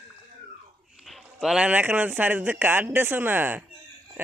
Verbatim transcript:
পালান এখন সারি কাঠ দেছো না।